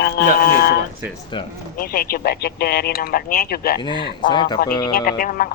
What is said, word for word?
Enggak, ini coba saya, ini saya coba cek dari nomornya juga. Ini saya uh, dapat kondisinya tapi memang